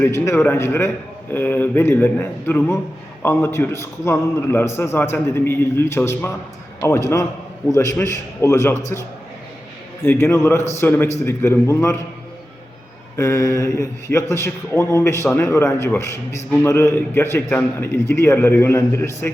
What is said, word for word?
sürecinde öğrencilere, e, velilerine durumu anlatıyoruz. Kullanılırlarsa zaten dediğim gibi ilgili çalışma amacına ulaşmış olacaktır. E, genel olarak söylemek istediklerim bunlar. E, yaklaşık on on beş tane öğrenci var. Biz bunları gerçekten hani ilgili yerlere yönlendirirsek